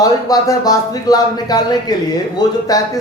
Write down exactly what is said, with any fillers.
स्वाभाविक बात है, वास्तविक लाभ निकालने के लिए वो जो तैंतीस